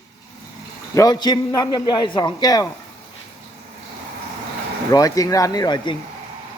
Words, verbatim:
เราชิมน้ำลำไยสองแก้วอร่อยจริงร้านนี้อร่อยจริง